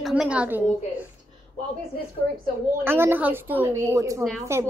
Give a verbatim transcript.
coming out in August. While business groups are warning I'm going to host the awards from February.